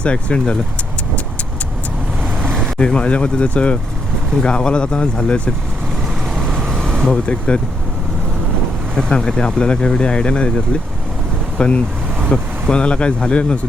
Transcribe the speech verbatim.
Accident झालं. हे माझ्या मते त्याचं गावाला जाताना झालं असेल बहुतेक तरी. काय सांगायचे आपल्याला काही एवढी आयडिया नाही त्याच्यातली, पण कोणाला काय झालेलं नसू